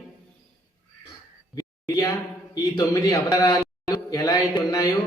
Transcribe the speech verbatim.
ఈ తొమ్మిది అవతారాలు ఎలా అయితే ఉన్నాయో